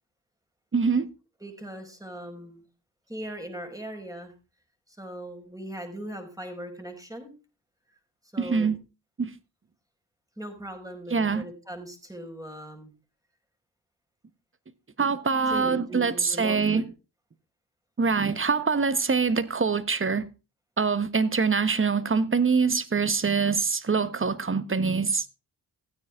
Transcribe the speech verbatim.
Mm-hmm. because um, here in our area, so we had do have fiber connection, so Mm-hmm. no problem with when Yeah. it comes to um, How to about, let's the remote work. say, right. How about, let's say, the culture of international companies versus local companies?